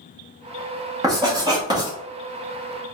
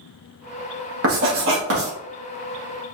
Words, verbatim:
(no speech)